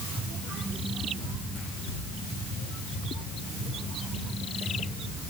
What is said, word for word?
(no speech)